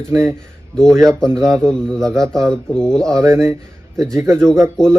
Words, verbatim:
ਨੇ ਦੋ ਹਜ਼ਾਰ ਪੰद्रह ਤੋਂ ਲਗਾਤਾਰ ਪਰੋਲ ਆ ਰਹੇ ਨੇ ਤੇ ਜ਼ਿਕਰਯੋਗ ਹੈ ਕੁੱਲ